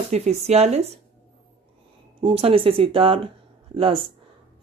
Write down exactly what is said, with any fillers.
artificiales. Vamos a necesitar las